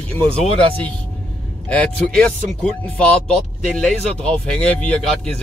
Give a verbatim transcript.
Immer so, dass ich äh, zuerst zum Kunden fahre, dort den Laser drauf hänge, wie ihr gerade gesehen habt.